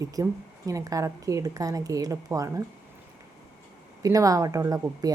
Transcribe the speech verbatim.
കുട്ടിക്കും ഇങ്ങനെ കറക്കി എടുക്കാനൊക്കെ എളുപ്പമാണ്. പിന്നെ വാവട്ടമുള്ള കുപ്പി